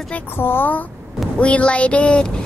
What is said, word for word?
Nicole, we lighted